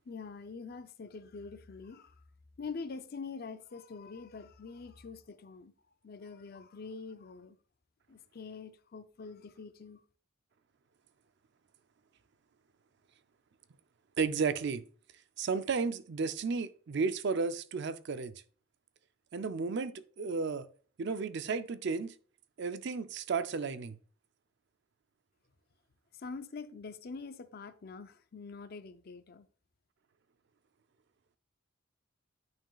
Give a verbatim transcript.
Yeah, you have said it beautifully. Maybe destiny writes the story, but we choose the tone. Whether we are brave or scared, hopeful, defeated. Exactly. Sometimes destiny waits for us to have courage. And the moment uh, you know we decide to change, everything starts aligning. Sounds like destiny is a partner, not a dictator.